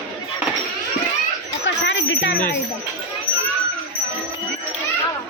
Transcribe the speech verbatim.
ఒకసారి గిటార్ వాయిద్దాం.